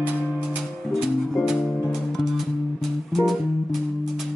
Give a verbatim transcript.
(no speech)